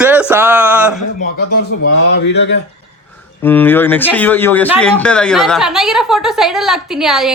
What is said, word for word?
ಮುಖ ತೋರ್ಸು ವಿಡಿಯೋಗೆ. ಇವಾಗ ನೆಕ್ಸ್ಟ್ ಇವಾಗ ಇವಾಗ ಎಷ್ಟು ಎಂಟನೇದಾಗಿರೋದ ಚೆನ್ನಾಗಿರೋ ಫೋಟೋ ಸೈಡಲ್ಲಿ ಹಾಕ್ತೀನಿ.